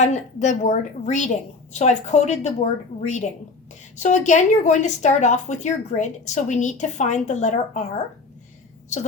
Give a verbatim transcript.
on the word reading. So I've coded the word reading. So again, you're going to start off with your grid. So we need to find the letter R.